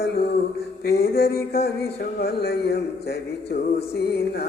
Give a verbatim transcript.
పేదరిక విషవలయం చవి చూసిన